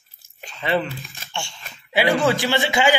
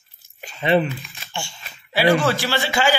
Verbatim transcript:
एडुकू चिमच से खा